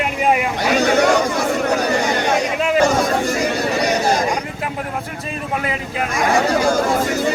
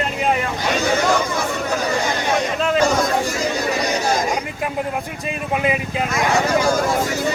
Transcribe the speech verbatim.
அறுநூத்தி ஐம்பது வசூல் செய்து கொள்ளையடிக்காது.